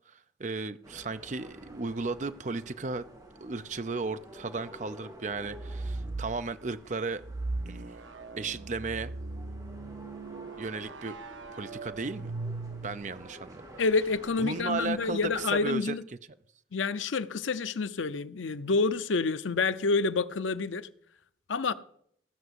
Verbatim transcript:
e, sanki uyguladığı politika ırkçılığı ortadan kaldırıp yani tamamen ırkları eşitlemeye yönelik bir politika değil mi? Ben mi yanlış anladım? Evet, ekonomik Bununla anlamda alakalı ya da da kısa bir özet ayrımcılık. geçer misin? Yani şöyle kısaca şunu söyleyeyim. E, doğru söylüyorsun. Belki öyle bakılabilir. Ama